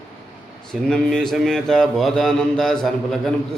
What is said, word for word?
Chinnammi Sametha Bodhananda సనపుల Ganapati